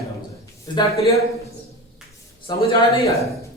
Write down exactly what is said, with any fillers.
Is that clear? समझ आया नहीं आया?